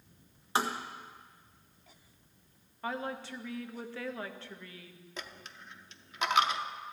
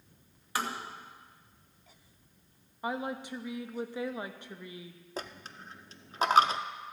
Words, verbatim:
I like to read what they like to read.